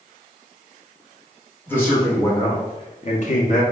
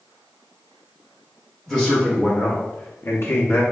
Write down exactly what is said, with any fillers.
The serpent went out and came back